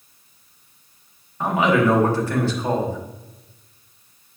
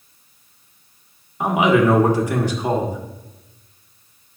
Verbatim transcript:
I might have know what the thing is called.